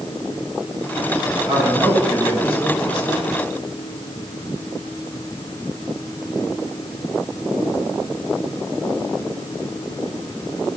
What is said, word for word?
I don't know what you're doing.